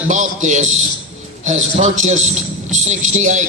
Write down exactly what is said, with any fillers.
Bought this has purchased sixty acres.